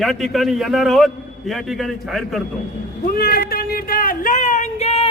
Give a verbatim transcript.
या ठिकाणी येणार आहोत, या ठिकाणी जाहीर करतो. पुन्हा एकदा निर्णय